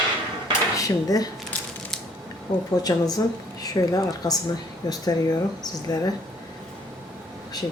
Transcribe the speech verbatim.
Şimdi bu poğaçamızın şöyle arkasını gösteriyorum sizlere.